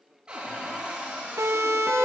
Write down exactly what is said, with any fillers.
(no speech)